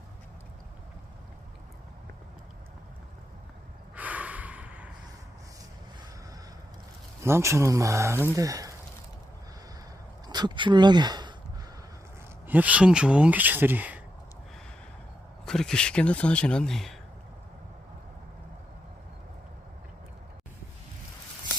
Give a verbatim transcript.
남촌은 많은데 특출나게 엽성 좋은 개체들이 그렇게 쉽게 나타나진 않네.